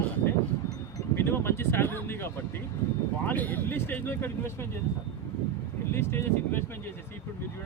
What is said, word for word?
అంటే మినిమం మంచి శాలరీ ఉంది కాబట్టి వాళ్ళు ఎర్లీ స్టేజ్లో ఇక్కడ ఇన్వెస్ట్మెంట్ చేసేస్తారు. ఎర్లీ స్టేజెస్ ఇన్వెస్ట్మెంట్ చేసేసి ఇప్పుడు మీరు